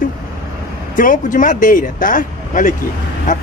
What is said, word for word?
tronco de madeira, tá? Olha aqui.